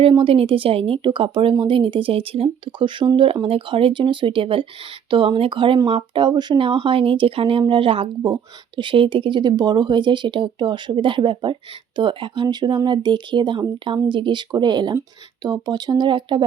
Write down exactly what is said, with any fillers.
এর মধ্যে নিতে চাইনি, একটু কাপড়ের মধ্যে নিতে চাইছিলাম। তো খুব সুন্দর আমাদের ঘরের জন্য সুইটেবল। তো আমাদের ঘরের মাপটা অবশ্য নেওয়া হয়নি যেখানে আমরা রাখবো, তো সেই থেকে যদি বড় হয়ে যায় সেটাও একটু অসুবিধার ব্যাপার। তো এখন শুধু আমরা দেখিয়ে দাম টাম জিজ্ঞেস করে এলাম। তো পছন্দের একটা